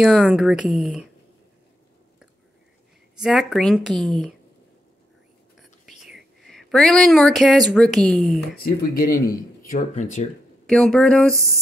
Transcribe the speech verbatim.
Young Ricky. Zach Greinke. Braylon Marquez, rookie. See if we get any short prints here. Gilberto